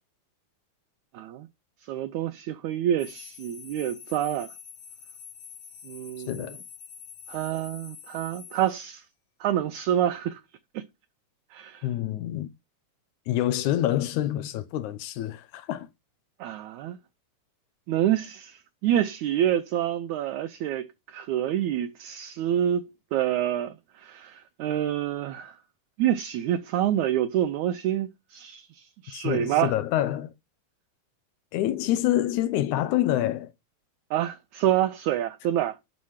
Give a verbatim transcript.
啊，什么东西会越洗越脏啊？是的。嗯，它它它是它能吃吗？嗯，有时能吃，有时不能吃。啊，能洗越洗越脏的，而且可以吃的，呃，越洗越脏的，有这种东西？水水吗？是是的，但诶，其实其实你答对了诶。啊，是吗？水啊，真的啊